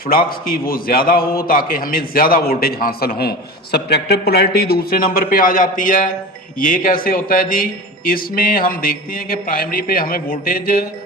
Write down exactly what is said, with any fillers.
Flux की वो ज़्यादा हो ताकि हमें ज़्यादा वोल्टेज हासिल हो। सब्ट्रैक्टिव पोलैरिटी दूसरे नंबर पे आ जाती है। ये कैसे होता है जी, इसमें हम देखते हैं कि प्राइमरी पे हमें वोल्टेज